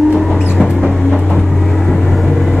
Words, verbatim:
(no speech)